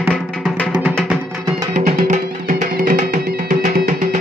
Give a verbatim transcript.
(no speech)